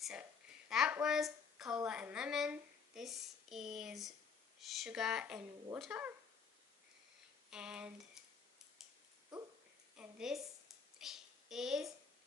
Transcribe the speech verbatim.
So that was cola and lemon. This is sugar and water. And, ooh, and this is